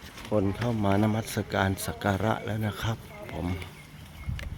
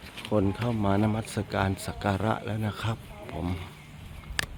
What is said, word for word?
คนเข้ามานมัสการสักการะแล้วนะครับผม